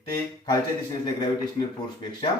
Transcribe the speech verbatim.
ते खालच्या दिशेने ग्रॅव्हिटेशनल फोर्सपेक्षा